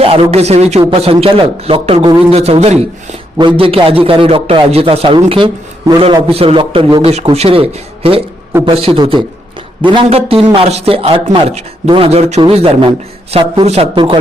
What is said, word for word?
आरोग्य सेवेचे उपसंचालक डॉक्टर गोविंद चौधरी, वैद्यकीय अधिकारी doctor Ajita Salunkhe, nodal officer doctor Yogesh Kushre हे उपस्थित होते. दिनांक तीन मार्च ते आठ मार्च दोन हजार चोवीस दरम्यान सातपूर सातपूर